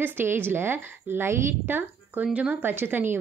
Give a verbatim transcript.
இந்த ஸ்டேஜில் லைட்டாக கொஞ்சமாக பச்சை தண்ணியை